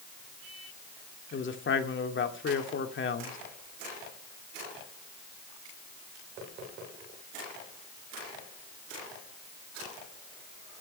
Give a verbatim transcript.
It was a fragment of about three or four pounds.